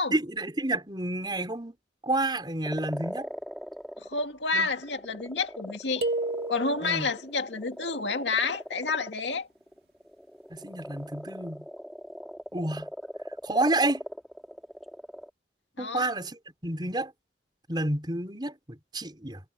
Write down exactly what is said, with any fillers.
Chị lại sinh nhật ngày hôm qua là ngày lần thứ nhất. Hôm qua là sinh nhật lần thứ nhất của người chị, còn hôm nay À, là sinh nhật lần thứ tư của em gái. Tại sao lại thế? là sinh nhật lần thứ tư. Ủa, khó vậy. Hôm qua Đó. là sinh nhật lần thứ nhất, lần thứ nhất của chị à?